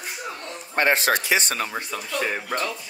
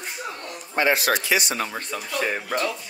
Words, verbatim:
Might have to start kissing them or some shit, bro.